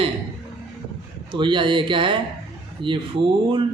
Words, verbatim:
तो भैया ये क्या है, ये फूल